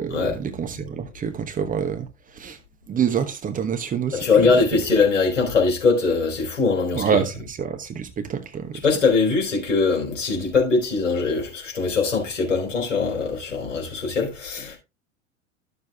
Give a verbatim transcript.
euh, Ouais. les concerts, alors que quand tu vas voir euh, des artistes internationaux, Bah, c'est tu regardes les plus... festivals américains, Travis Scott, euh, c'est fou hein, l'ambiance qu'il y Voilà, a. c'est c'est- c'est du spectacle, Je sais le pas si truc. t'avais vu, c'est que, si je dis pas de bêtises, hein, j'ai- parce que je suis tombé sur ça en plus il y a pas longtemps sur, euh, sur un réseau social,